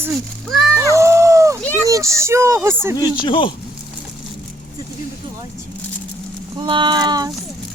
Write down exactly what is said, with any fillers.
О, нічого собі! Нічого! Це тобі Миколайчик. Клас!